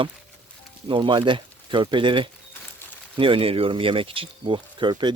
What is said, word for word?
Normalde körpeleri ne öneriyorum yemek için? Bu körpe